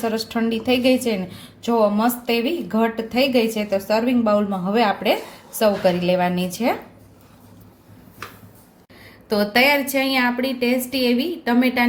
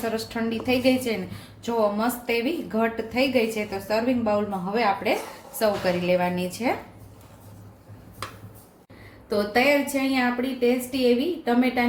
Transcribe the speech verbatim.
સરસ ઠંડી થઈ ગઈ છે ને જો મસ્ત એવી ઘટ થઈ ગઈ છે તો સર્વિંગ બાઉલમાં હવે આપણે સર્વ કરી લેવાની છે। તો તૈયાર છે અહીંયા આપણી ટેસ્ટી એવી ટમેટા